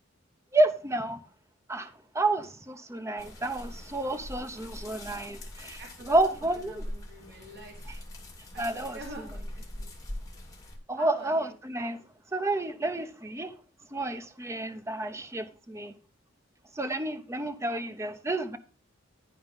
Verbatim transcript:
Yes, now. Ah, that was so so nice. That was so so so so nice. I Well, forgot to for do that me, movie in my life. ah, that I've was so never nice. forgotten it. How Oh, that about was you? so nice. So let me let me see small experience that has shaped me. So let me let me tell you this. This is